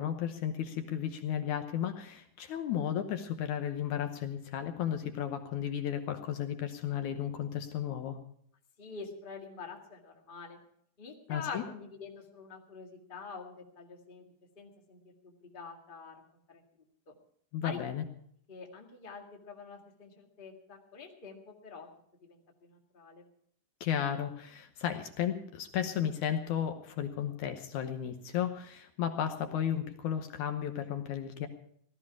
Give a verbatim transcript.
no, per sentirsi più vicini agli altri, ma c'è un modo per superare l'imbarazzo iniziale quando si prova a condividere qualcosa di personale in un contesto nuovo? Ma sì, superare l'imbarazzo è normale. Ah Inizia sì? condividendo solo una curiosità o un dettaglio semplice, senza sentirti obbligata a raccontare tutto. Ma Va bene. ricordi che anche gli altri provano la stessa incertezza. Con il tempo, però, tutto diventa più naturale. Chiaro. Sai, spen spesso mi sento fuori contesto all'inizio, ma basta poi un piccolo scambio per rompere il ghiaccio.